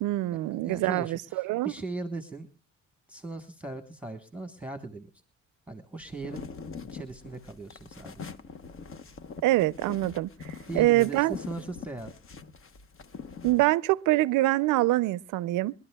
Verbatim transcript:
Hmm, Yani güzel bir çalışıyorsun. Bir soru. şehirdesin. Sınırsız servete sahipsin ama seyahat edemiyorsun. Hani o şehrin içerisinde kalıyorsun sadece. Evet, anladım. Diğerinde Ee, de işte ben sınırsız seyahat. ben çok böyle güvenli alan insanıyım.